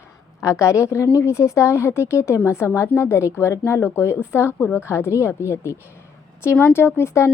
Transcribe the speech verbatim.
આ કાર્યક્રમની વિશેષતા એ હતી કે તેમાં સમાજના દરેક વર્ગના લોકોએ ઉત્સાહપૂર્વક હાજરી આપી હતી. ચીમન ચોક વિસ્તારના